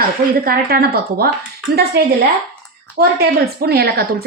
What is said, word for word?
இருக்கும். இது கரெக்டான பக்குவம். இந்த ஸ்டேஜில் ஒரு டேபிள் ஸ்பூன் ஏலக்காய் தூள்